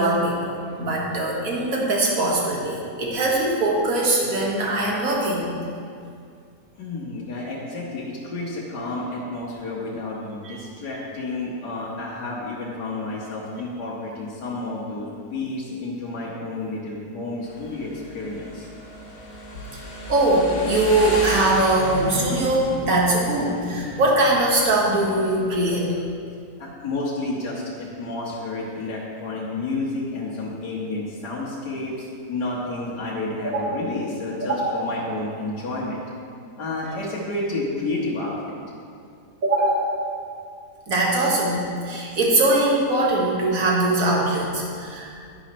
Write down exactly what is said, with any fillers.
learning, but uh, in the best possible way. It helps me focus when I am working. Hmm, yeah, exactly. It creates a calm atmosphere without being distracting. Uh, I have even found myself incorporating some of those beats into my own little home studio experience. Oh, you have a home studio? That's cool. What kind of stuff do you create? Uh, mostly just atmospheric electronic music and some ambient soundscapes. Nothing I did ever release, uh, just for my own enjoyment. Uh, it's a creative, creative outlet. That's awesome. It's so important to have those outlets.